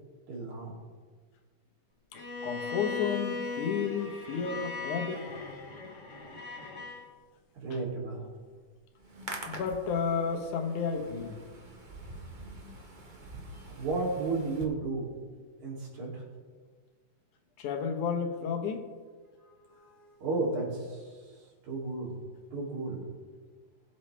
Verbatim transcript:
till now. Confusion, feel, fear, habit, relatable. But uh, someday I will. What would you do instead? Travel while vlogging? Oh, that's too cool. Too cool.